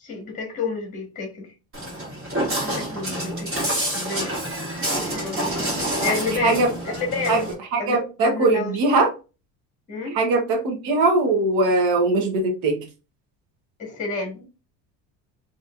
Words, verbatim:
شيء بتاكله ومش بيتاكل. يعني حاجة حاجة حاجة بتاكل بيها حاجة بتاكل بيها و... ومش بتتاكل. السنان.